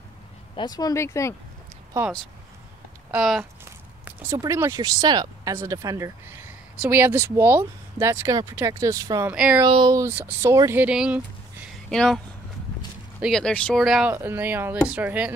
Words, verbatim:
That's one big thing. Pause. Uh, so pretty much your setup as a defender. So we have this wall that's going to protect us from arrows, sword hitting. You know, they get their sword out and they, you know, they start hitting.